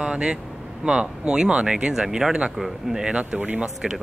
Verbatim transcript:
ね、まあもう今はね現在見られなくなっておりますけれど